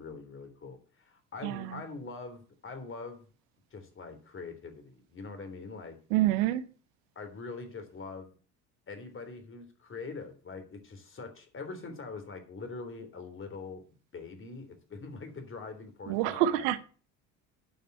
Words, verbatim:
really, really cool. I Yeah. I love I love just like creativity. You know what I mean? Like Mm-hmm. I really just love anybody who's creative. Like it's just such ever since I was like literally a little baby, it's been like the driving force in my life.